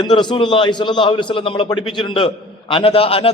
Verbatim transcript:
എന്ന് റസൂലുള്ളാഹി സ്വല്ലല്ലാഹു അലൈഹി വസല്ലം നമ്മളെ പഠിപ്പിച്ചിട്ടുണ്ട്. അനദ അന